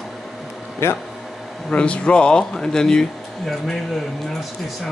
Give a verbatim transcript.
Yeah, runs raw, and then you. Yeah, it made a nasty sound.